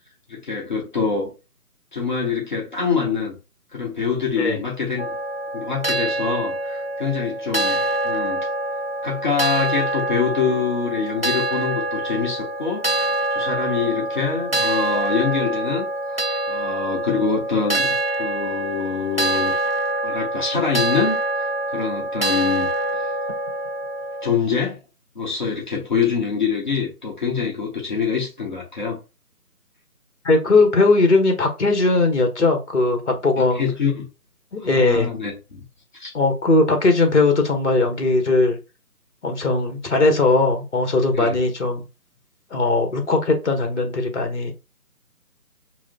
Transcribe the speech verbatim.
이렇게 그 또 정말 이렇게 딱 맞는 그런 배우들이 네. 맡게 된 맡게 돼서 굉장히 좀 음, 각각의 또 배우들의 연기를 보는 것도 재밌었고 두 사람이 이렇게 어, 연결되는 어, 그리고 어떤 그 뭐랄까 살아있는 그런 어떤 존재로서 이렇게 보여준 연기력이 또 굉장히 그것도 재미가 있었던 것 같아요. 네, 그 배우 이름이 박해준이었죠. 그 박보검. 박해준. 예. 아, 네. 어, 그 박해준 배우도 정말 연기를 엄청 잘해서 어, 저도 네. 많이 좀 어, 울컥했던 장면들이 많이